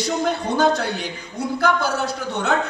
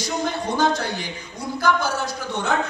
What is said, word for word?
देशों में होना चाहिए उनका परराष्ट्र धोरण